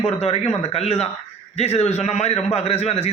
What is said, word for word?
பொறுத்த வரைக்கும் அந்த கல் தான். விஜய் சேதுபதி சொன்ன மாதிரி ரொம்ப அக்ரெசிவாக அந்த